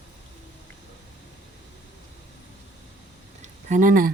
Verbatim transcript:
Tana na.